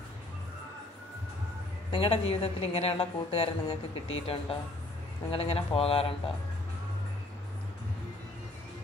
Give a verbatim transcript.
നിങ്ങളുടെ ജീവിതത്തിൽ ഇങ്ങനെയുള്ള കൂട്ടുകാരെ നിങ്ങൾക്ക് കിട്ടിയിട്ടുണ്ടോ? നിങ്ങളിങ്ങനെ പോകാറുണ്ടോ?